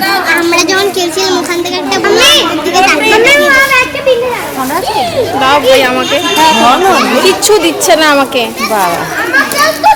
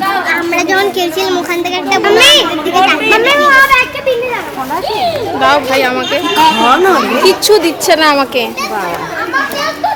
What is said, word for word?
আমরা যখন খেলছিলাম ওখান থেকে একটা দাও ভাই আমাকে, কিচ্ছু দিচ্ছে না আমাকে।